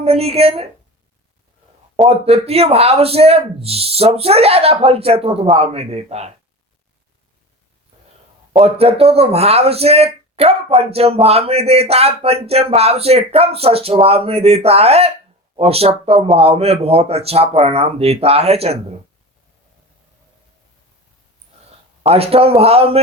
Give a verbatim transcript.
लिखेंगे। और तृतीय भाव से सबसे ज्यादा फल चतुर्थ भाव में देता है, और चतुर्थ भाव से कम पंचम भाव में देता है, पंचम भाव से कम षष्ठ भाव में देता है, और सप्तम भाव में बहुत अच्छा परिणाम देता है चंद्र। अष्टम भाव में